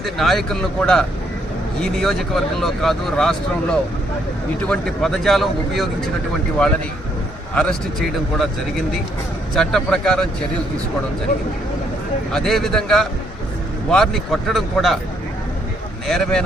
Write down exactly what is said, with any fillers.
నాయకులను కూడా ఈ నియోజకవర్గంలో కాదు రాష్ట్రంలో ఇటువంటి పదజాలం ఉపయోగించినటువంటి వాళ్ళని అరెస్ట్ చేయడం కూడా జరిగింది. చట్ట ప్రకారం చర్యలు తీసుకోవడం జరిగింది. అదేవిధంగా వారిని కొట్టడం కూడా నేరమే.